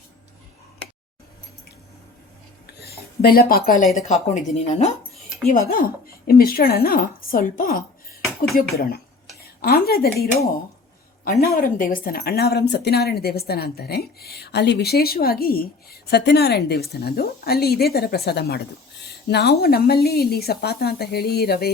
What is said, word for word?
ಬೆಲ್ಲ ಪಾಕ ಎಲ್ಲ ಇದಕ್ಕೆ ಹಾಕ್ಕೊಂಡಿದ್ದೀನಿ ನಾನು. ಇವಾಗ ಈ ಮಿಶ್ರಣನ ಸ್ವಲ್ಪ ಕುದಿಯೋಕೆ ಬಿಡೋಣ. ಆಂಧ್ರದಲ್ಲಿರೋ ಅಣ್ಣಾವರಂ ದೇವಸ್ಥಾನ, ಅಣ್ಣಾವರಂ ಸತ್ಯನಾರಾಯಣ ದೇವಸ್ಥಾನ ಅಂತಾರೆ. ಅಲ್ಲಿ ವಿಶೇಷವಾಗಿ ಸತ್ಯನಾರಾಯಣ ದೇವಸ್ಥಾನ ಅದು, ಅಲ್ಲಿ ಇದೇ ಥರ ಪ್ರಸಾದ ಮಾಡೋದು. ನಾವು ನಮ್ಮಲ್ಲಿ ಇಲ್ಲಿ ಸಪಾತ ಅಂತ ಹೇಳಿ ರವೆ